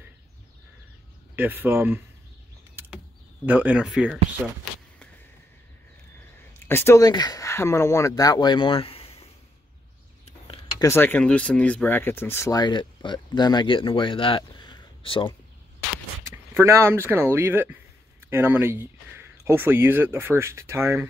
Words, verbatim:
if um, they'll interfere. So I still think I'm gonna want it that way more. Guess I can loosen these brackets and slide it, but then I get in the way of that. So for now, I'm just gonna leave it, and I'm gonna hopefully use it the first time